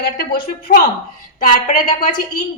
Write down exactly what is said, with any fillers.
জায়গাতে বসবে ফ্রম, তারপরে দেখো আছে ইন